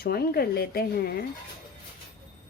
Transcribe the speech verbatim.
Join कर लेते हैं।